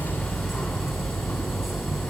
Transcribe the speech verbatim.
(no speech)